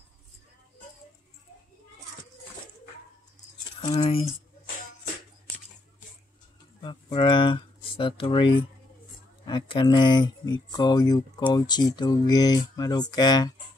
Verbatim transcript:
ay Bakra Satori Akane Miko Yuko Chitoge Madoka